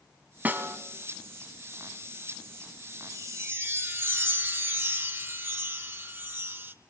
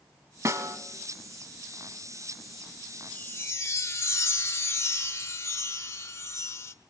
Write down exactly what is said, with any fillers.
(no speech)